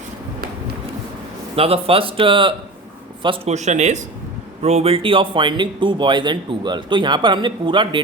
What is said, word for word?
Now the first uh, first question is probability of finding two boys and two girls. तो यहाँ पर हमने पूरा